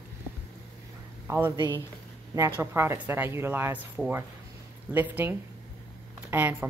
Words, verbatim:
all of the natural products that I utilize for lifting and for